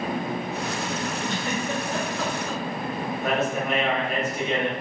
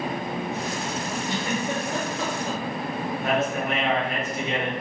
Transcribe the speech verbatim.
Let us then lay our heads together.